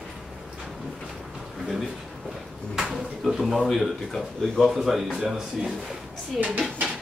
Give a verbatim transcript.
You get it? So tomorrow you'll take up. The golfers are you then see it? See it.